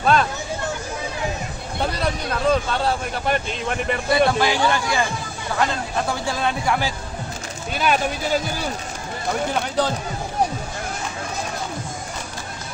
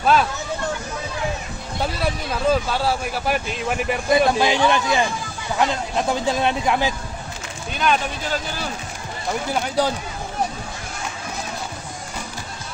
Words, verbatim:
Lah. Tapi lang yun naroon para may kapalit. Iiwan ni Berto yun. Tampayin nyo lang siya. Sa kanan, tatawid na lang ni Kamek. Sige na, tawid nyo lang nyo yun. Tawid nyo na kayo doon.